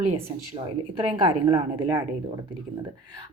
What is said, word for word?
Essential oil. ഇത്രയും കാര്യങ്ങളാണ് ഇതിൽ ആഡ് ചെയ്ത് കൊടുത്തിരിക്കുന്നത്.